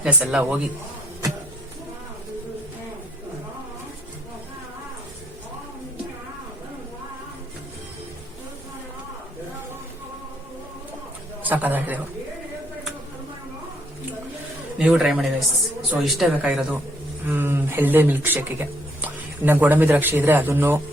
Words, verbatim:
Plus ಎಲ್ಲ ಹೋಗಿ ಸಾಕಾಗಿದೆ. ನೀವು ಟ್ರೈ ಮಾಡಿ ಗೈಸ್. ಸೊ ಇಷ್ಟೇ ಬೇಕಾಗಿರೋದು ಹೆಲ್ದಿ ಮಿಲ್ಕ್ ಶೇಕಿಗೆ. ಇನ್ನು ಗೋಡಂಬಿ ದ್ರಾಕ್ಷಿ ಇದ್ರೆ ಅದನ್ನು